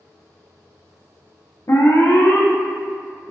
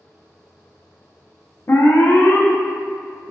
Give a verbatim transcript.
(no speech)